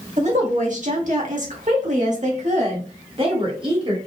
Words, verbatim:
The little boys jumped out as quickly as they could. They were eager